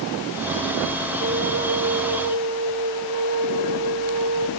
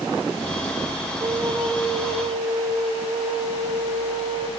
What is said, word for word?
(no speech)